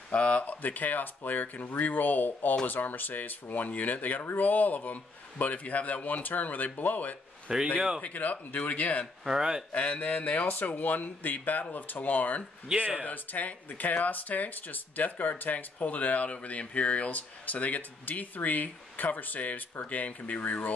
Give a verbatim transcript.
Uh, the Chaos player can re-roll all his armor saves for one unit. They got to re-roll all of them, but if you have that one turn where they blow it, there you they go. Pick it up and do it again. All right. And then they also won the Battle of Talarn. Yeah. So those tank, the Chaos tanks, just Death Guard tanks, pulled it out over the Imperials. So they get to D three cover saves per game can be re-rolled.